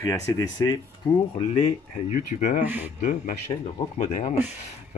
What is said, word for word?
puis A C D C pour les youtubeurs de ma chaîne Rock Moderne.